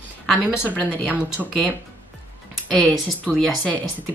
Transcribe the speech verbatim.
A mí me sorprendería mucho que eh, se estudiase este tipo